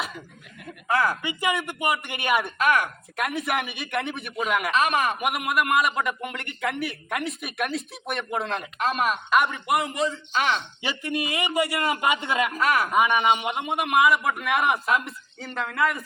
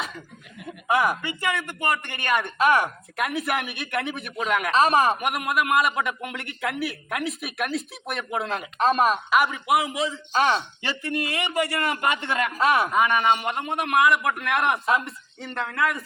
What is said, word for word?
பிச்சை எடுத்து போறது கிடையாது. கன்னிசாமிக்கு கன்னி பிச்சை போடுவாங்க. ஆமா, முத முத மாலை போட்ட பொம்பளைக்கு கன்னி கன்னிஸ்தி கன்னிஸ்தி போய் போடுவாங்க. ஆமா, அப்படி போகும்போது எத்தனையோ பஜனை நான் பாத்துக்கிறேன். ஆனா நான் முத முத மாலை போட்ட நேரம் இந்த விநாயகர்